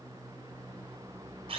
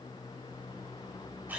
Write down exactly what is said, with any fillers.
(no speech)